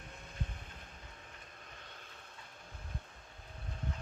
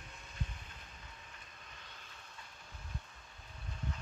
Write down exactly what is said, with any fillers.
(no speech)